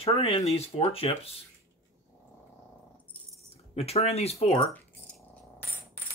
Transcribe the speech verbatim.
turn in these four chips. You turn in these four.